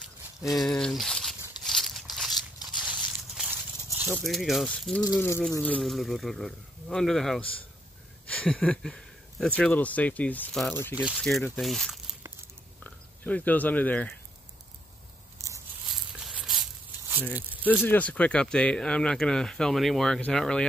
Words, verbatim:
And oh, there he goes. Under the house. That's her little safety spot where she gets scared of things. She always goes under there. Alright, so this is just a quick update. I'm not going to film anymore because I don't really